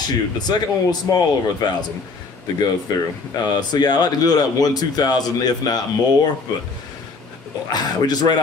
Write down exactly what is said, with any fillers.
shoot. The second one was small over a thousand to go through. Uh, so yeah, I like to do it at one, two thousand, if not more, but we just ran out.